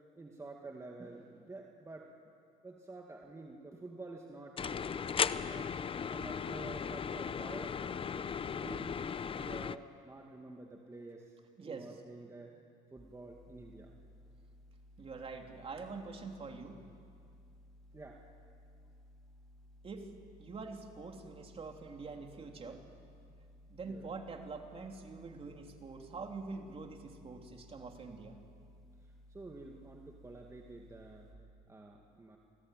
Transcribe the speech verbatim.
in soccer level. Yeah, but with soccer, I mean, the football is not. Not remember the players yes. who are playing the football in India. You are right. I have one question for you. Yeah. If you are the sports minister of India in the future, then yeah. what developments you will do in sports? How you will grow this sports system of India? So we will want to collaborate with the uh,